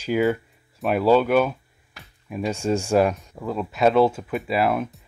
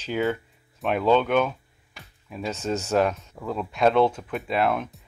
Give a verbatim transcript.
Here is my logo, and this is uh, a little pedal to put down